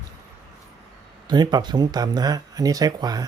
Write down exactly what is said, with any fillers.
ตัวนี้ปรับสูงต่ำนะฮะอันนี้ซ้ายขวา